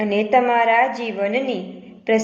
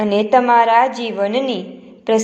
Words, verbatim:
અને તમારા જીવનની